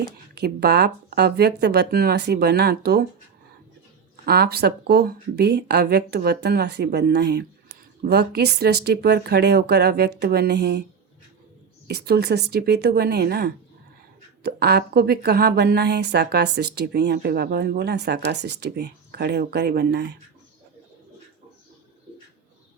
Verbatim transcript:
कि बाप अव्यक्त वतनवासी बना तो आप सबको भी अव्यक्त वतनवासी बनना है। वह किस सृष्टि पर खड़े होकर अव्यक्त बने हैं? स्थूल सृष्टि पे तो बने हैं ना, तो आपको भी कहाँ बनना है? साकार सृष्टि पे। यहाँ पे बाबा ने बोला साकार सृष्टि पे खड़े होकर ही बनना है।